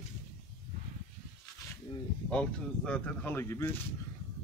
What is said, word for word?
Altı zaten halı gibi